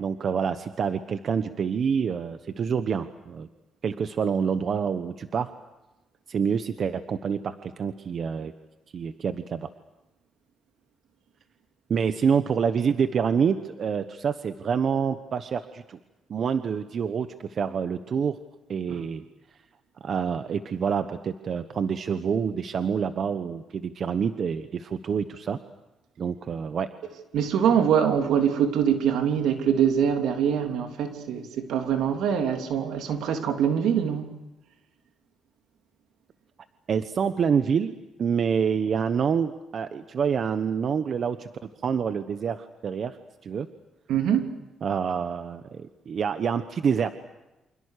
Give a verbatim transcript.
Donc euh, voilà, si tu es avec quelqu'un du pays, euh, c'est toujours bien. Euh, quel que soit l'endroit où tu pars, c'est mieux si tu es accompagné par quelqu'un qui, euh, qui, qui habite là-bas. Mais sinon, pour la visite des pyramides, euh, tout ça, c'est vraiment pas cher du tout. Moins de dix euros, tu peux faire le tour et, euh, et puis voilà, peut-être euh, prendre des chevaux ou des chameaux là-bas au pied des pyramides, et des photos et tout ça. Donc, euh, ouais. Mais souvent, on voit, on voit les photos des pyramides avec le désert derrière, mais en fait, c'est, c'est pas vraiment vrai. Elles sont, elles sont presque en pleine ville, non? Elles sont en pleine ville, mais il y a un angle, euh, tu vois, il y a un angle là où tu peux prendre le désert derrière, si tu veux. Mhm. Euh, Il y a, il y a un petit désert.